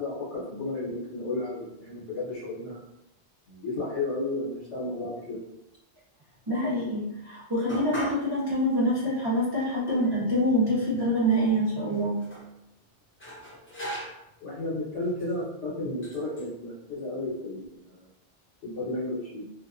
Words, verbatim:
افكر في الجمله اللي ممكن نقولها يعني بجد شغلنا بيطلع حلو قوي لما نشتغل مع بعض كده. ده حقيقي، وخلينا برضه كده نكمل بنفس الحماس ده لحد ما نقدمه ونضيف في الدرجه النهائيه ان شاء الله. واحنا بنتكلم كده فكرت ان الدكتوره كانت مركزه قوي في البادي لانجوج